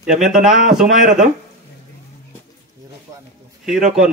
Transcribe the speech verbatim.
Ya mentona sumai rado. Hero kon.